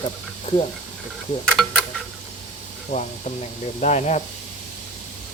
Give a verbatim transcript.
กับเครื่องกับเครื่องวางตำแหน่งเดิมได้นะครับ